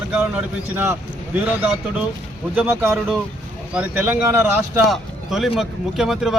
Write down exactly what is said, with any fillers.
మార్గాలను నడిపించిన ధీరోదాత్తుడు, ఉద్యమకారుడు, మరి తెలంగాణ రాష్ట్ర తొలి ముఖ్యమంత్రి